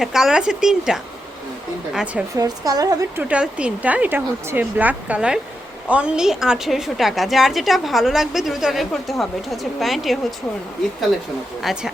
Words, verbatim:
Colour আছে তিনটা। আচ্ছা ফার্স্ট কালার হবে টোটাল তিনটা। এটা হচ্ছে ব্ল্যাক কালার, অনলি আঠেরোশো টাকা। যার যেটা ভালো লাগবে দ্রুত অর্ডার করতে হবে। এটা হচ্ছে প্যান্ট, এ হচ্ছে ওড়না। আচ্ছা